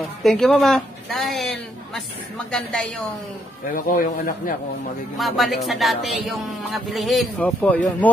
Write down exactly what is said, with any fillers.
Thank you, Mama. Dahil mas maganda yung... Ewan ko, yung anak niya kung magiging... Mabalik sa dati yung mga bilihin. Opo, yun.